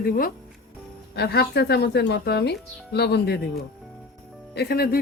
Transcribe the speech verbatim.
দিব আর হাফ চা চামচের মতো আমি লবণ দিয়ে দিব। এখানে দুই